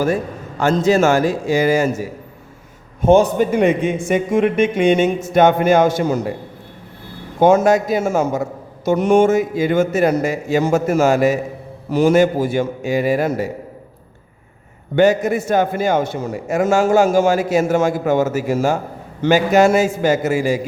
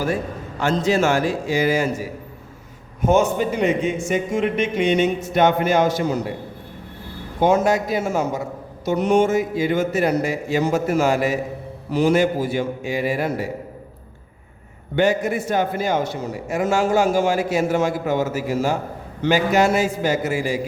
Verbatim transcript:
അഞ്ച് നാല് ഏഴ് അഞ്ച്. ഹോസ്പിറ്റലിലേക്ക് സെക്യൂരിറ്റി ക്ലീനിങ് സ്റ്റാഫിനെ ആവശ്യമുണ്ട്. കോൺടാക്റ്റ് ചെയ്യേണ്ട നമ്പർ തൊണ്ണൂറ് എഴുപത്തി രണ്ട് എൺപത്തി നാല് മൂന്ന് പൂജ്യം ഏഴ് രണ്ട്. ബേക്കറി സ്റ്റാഫിനെ ആവശ്യമുണ്ട്. എറണാകുളം അങ്കമാലി കേന്ദ്രമാക്കി പ്രവർത്തിക്കുന്ന മെക്കാനൈസ് ബേക്കറിയിലേക്ക്